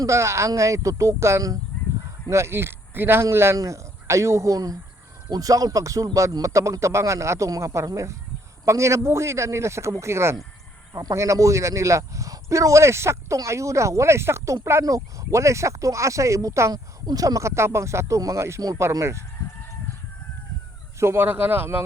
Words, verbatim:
angay tutukan nga kinahanglan ayuhon unsaon pagsulbad matabang-tabangan ang atong mga farmer. Panginabuhi na nila sa kabukiran. Ang panginabuhi na nila. Pero walay saktong ayuda, walay saktong plano, walay saktong asay ibutang unsa makatabang sa atong mga small farmers. So para kana mga